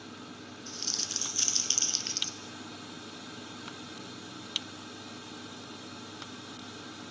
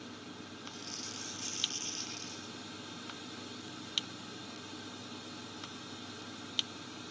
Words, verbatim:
(no speech)